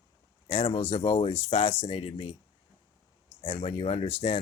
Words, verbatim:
animals have always fascinated me. And when you understand